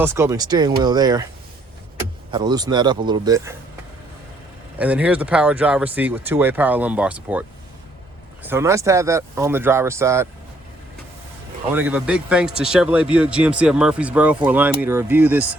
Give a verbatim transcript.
telescoping steering wheel there. Had to loosen that up a little bit. And then here's the power driver's seat with two-way power lumbar support. So nice to have that on the driver's side. I want to give a big thanks to Chevrolet Buick G M C of Murfreesboro for allowing me to review this